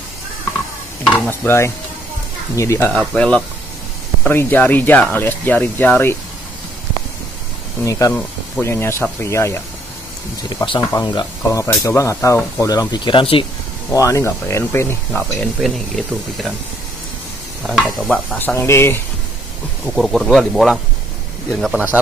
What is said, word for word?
Ini Mas Bray. Ini dia pelek rija-rija alias jari-jari. Ini kan punyanya Satria ya. Bisa dipasang apa enggak? Kalau nggak pernah coba nggak tahu. Kalau dalam pikiran sih, wah ini nggak P N P nih, nggak P N P nih, gitu pikiran. Sekarang kita coba pasang di ukur-ukur dulu di bolang, biar nggak penasaran.